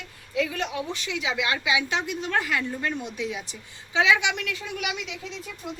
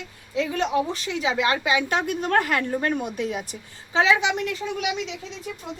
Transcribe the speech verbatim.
এগুলো অবশ্যই যাবে। আর প্যান্টটাও কিন্তু তোমার হ্যান্ডলুমের মধ্যেই আছে। কালার কম্বিনেশনগুলো আমি দেখে দিচ্ছি। প্রতি